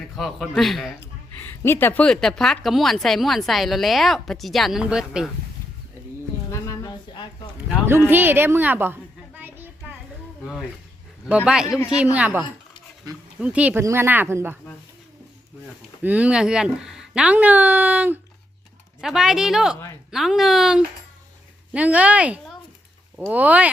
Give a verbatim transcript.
ข้อคนมันแท้มีแต่พืชแต่พักกระม่วนใส่ม่วนใส่แล้วแล้วปัจจิยานมันเบิดติลุงที่ได้เมื่อบ่บ่ใบลุงที่เมื่อบ่ลุงที่เพิ่นเมื่อหน้าเพิ่นบ่อืมเมื่อเฮือนน้องหนึ่งสบายดีลูกน้องหนึ่งหนึ่งเอ้ยโอ้ย